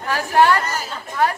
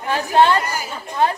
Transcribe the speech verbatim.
As